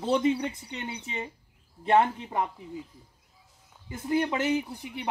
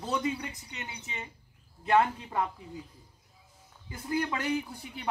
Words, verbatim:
बोधि वृक्ष के नीचे ज्ञान की प्राप्ति हुई थी। इसलिए बड़े ही खुशी की